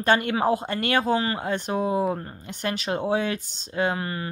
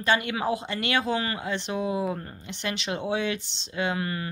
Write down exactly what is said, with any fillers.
Dann eben auch Ernährung, also Essential Oils, ähm,